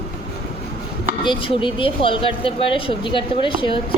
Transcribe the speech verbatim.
যে ছুরি দিয়ে ফল কাটতে পারে, সবজি কাটতে পারে, সে হচ্ছে